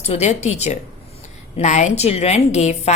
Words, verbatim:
to their teacher. Nine children gave